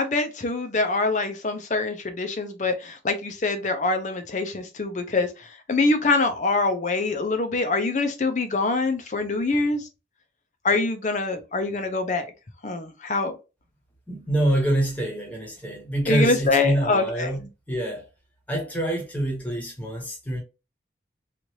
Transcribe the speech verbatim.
I bet too there are like some certain traditions, but like you said, there are limitations too because I mean you kind of are away a little bit. Are you gonna still be gone for New Year's? Are you gonna are you gonna go back home? How No, I'm gonna stay. I'm gonna stay are you gonna because it's stay? been a Okay. while. Yeah, I try to at least once during